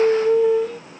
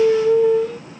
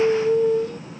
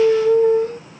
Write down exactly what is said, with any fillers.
(no speech)